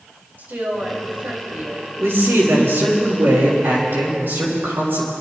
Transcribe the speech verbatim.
still, like, pretty good. We see that a certain way of acting, certain consequences